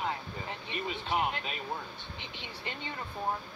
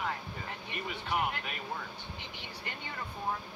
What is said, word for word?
Yeah. He was calm. They weren't. He's in uniform.